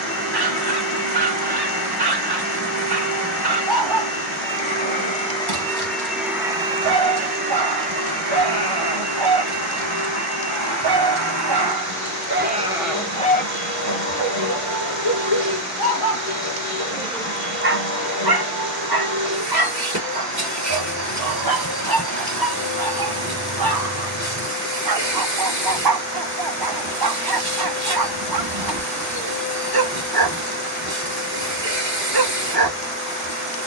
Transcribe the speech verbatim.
(no speech)